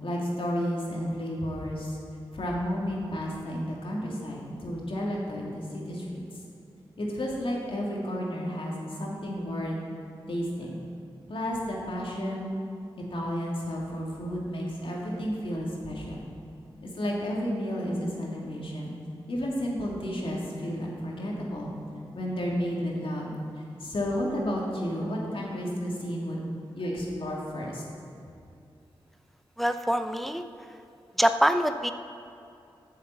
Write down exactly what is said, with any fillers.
like stories and flavors, from homemade pasta in the countryside to gelato in the city streets. It feels like every corner has something worth tasting. Plus, the passion Italians have for food makes everything feel special. It's like every meal is a celebration. Even simple dishes feel unforgettable when they're made with love. So, what about you? What country's cuisine would you explore first? Well, for me, Japan would be